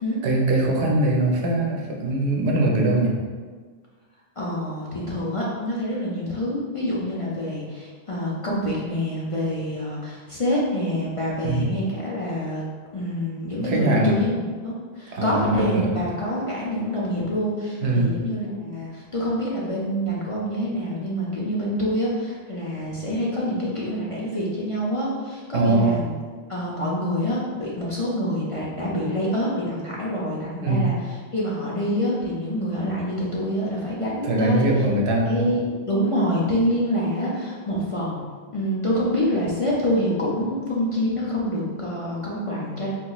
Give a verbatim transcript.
Ừ. cái cái khó khăn đấy nó sẽ, sẽ bắt nguồn từ đâu nhỉ? Ờ, thì thường á nó sẽ rất là nhiều thứ, ví dụ như là về ờ, công việc nè, về ờ, sếp nè, bà Ừ. bè, ngay cả là ừm, những cái Khách người làm hàng. chung với mình nữa. Có khách À đúng hàng rồi. và có cả những đồng nghiệp luôn. Ừ. Thì giống như là tôi không biết là bên ngành của ông như thế nào, nhưng mà kiểu như bên tôi á là sẽ hay có những cái kiểu là đẩy việc cho nhau á, có nghĩa là Ồ. ờ, mọi người á bị một số người đã đã bị lay off, bị đào thải rồi, thành Ừ. ra là khi mà họ đi á thì những người ở lại như tụi tôi á là phải gánh Phải gánh cái việc của người ta. cái đúng rồi. Tuy nhiên là á, một phần ừm, tôi không biết là sếp tôi thì cũng phân chia nó không được ờ, công bằng cho